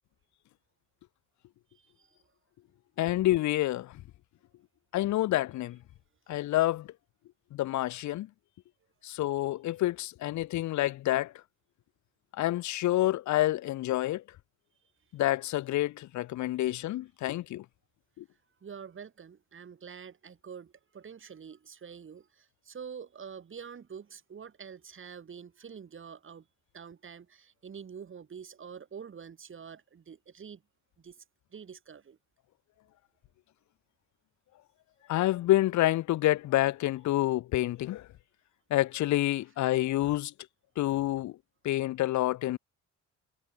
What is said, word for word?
Andy Weir. I know that name. I loved The Martian. So if it's anything like that, I'm sure I'll enjoy it. That's a great recommendation. Thank you. You're welcome. I'm glad I could potentially sway you. So, uh, beyond books, what else have been filling your out downtime? Any new hobbies or old ones you're di- redis- rediscovering? I've been trying to get back into painting. Actually, I used to paint a lot in